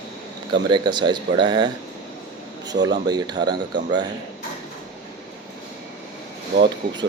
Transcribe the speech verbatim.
कमरे का साइज़ बड़ा है, सोलह बाई अठारह का कमरा है। बहुत खूबसूरत